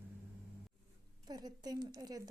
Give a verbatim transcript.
Перед тим рядом